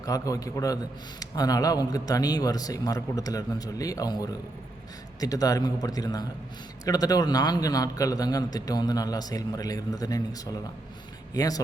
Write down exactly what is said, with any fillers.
காக்க வைக்கக்கூடாது. அதனால் அவங்களுக்கு தனி வரிசை மரக்கூட்டத்தில் இருந்துன்னு சொல்லி அவங்க ஒரு திட்டத்தை அறிமுகப்படுத்தியிருந்தாங்க. கிட்டத்தட்ட ஒரு நான்கு நாட்கள் தாங்க அந்த திட்டம் வந்து நல்லா செயல்முறையில் இருந்ததுன்னே நீங்கள் சொல்லலாம். ஏன் சொல்